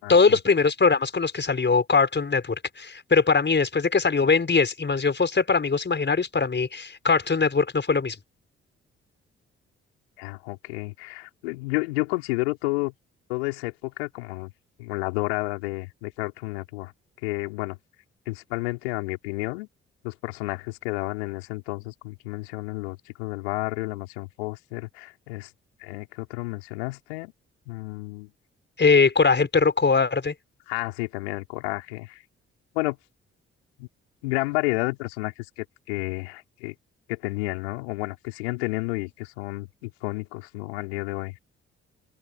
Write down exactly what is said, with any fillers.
Ah, Todos los sí. primeros programas con los que salió Cartoon Network. Pero para mí, después de que salió Ben diez y Mansión Foster para Amigos Imaginarios, para mí Cartoon Network no fue lo mismo. Ah, ok. Yo, yo considero todo, toda esa época como, como la dorada de, de Cartoon Network. Que, bueno, principalmente a mi opinión, los personajes que daban en ese entonces, como tú mencionas, los chicos del barrio, la mansión Foster, este, ¿qué otro mencionaste? Mm, Eh, Coraje el perro cobarde. ah, sí, también el coraje. Bueno, gran variedad de personajes que, que, que, que tenían, ¿no? O bueno, que siguen teniendo y que son icónicos, ¿no? Al día de hoy.